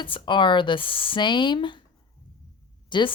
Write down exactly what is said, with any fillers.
Are the same